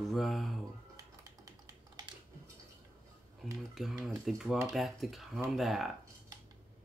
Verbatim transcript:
Bro. Oh my god, they brought back the combat.